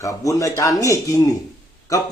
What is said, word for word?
กับบุญอาจารย์นี่จริงนี่กับ